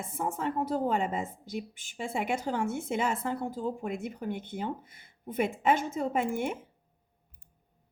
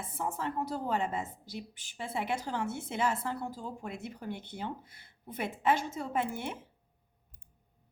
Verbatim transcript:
cent cinquante euros à la base. J'ai, je suis passée à quatre-vingt-dix et là à cinquante euros pour les dix premiers clients. Vous faites ajouter au panier.